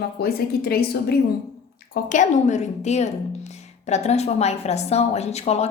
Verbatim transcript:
Uma coisa aqui, três sobre um. Qualquer número inteiro, para transformar em fração, a gente coloca